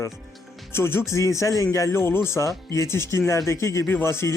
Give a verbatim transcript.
Çocuk zihinsel engelli olursa yetişkinlerdeki gibi vasili